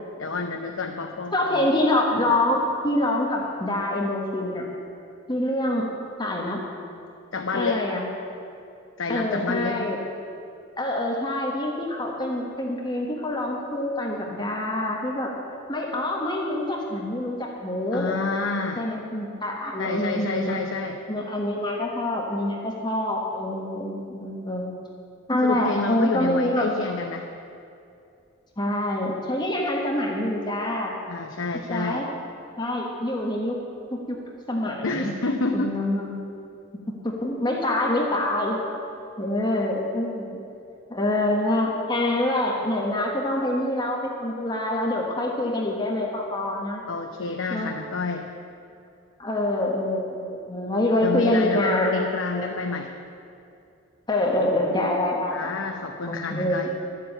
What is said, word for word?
เดี๋ยวก่อนนะนึกก่อนป๊อปชอบเพลงที่ร้องร้องที่ร้องกับดาเอนโดฟินอ่ะที่เรื่องสายนะจากบ้านเล็กใจรักจากบ้านเล็กเออเออใช่ที่ที่เขาเป็นเป็นเพลงที่เขาร้องคู่กันกับดาที่แบบไม่อ๋อไม่รู้จักฉันไม่รู้จักเธอใช่ไหมใช่ใช่ใช่ใช่ใช่เนี่ยอันนี้นะก็ชอบอันนี้ก็ชอบเออเออสรุปเพลงเราก็อยู่ในวัยใกล้เคียงกันนะใช่ฉันก็ยังทันสมัยอยู่จ้าอ่าใช่ใช่ใช่อยู่ในยุคทุกยุคสมัยไม่ตายไม่ตายเออเออนะแค่นั้นแหละไหนนะจะต้องไปนี่แล้วไปทำธุระแล้วเดี๋ยวค่อยคุยกันอีกได้ไหมปอปอนะโอเคได้ค่ะก้อยเออเออไว้ไว้คุยกันอีกนะเรียนกลางกันใหม่เออเออได้ได้ขอบคุณค่ะก้อย